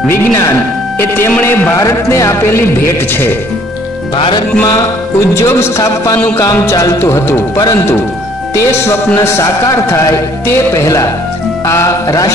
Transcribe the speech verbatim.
વિજ્ઞાન એ તેમણે ભારતને આપેલી ભેટ છે। ભારતમાં ઉદ્યોગ સ્થાપવાનું કામ ચાલતું હતું, પરંતુ તે સ્વપ્ન સાકાર થાય તે પહેલા આ રાષ્ટ્ર